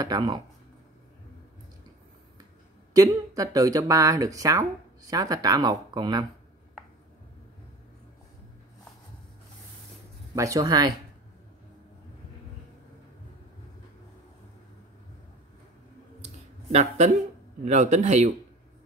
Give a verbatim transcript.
ta trả một. chín ta trừ cho ba được sáu, sáu ta trả một còn năm. Bài số hai. Đặc tính rồi tín hiệu